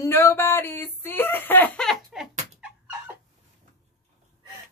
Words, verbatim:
Nobody's seen it.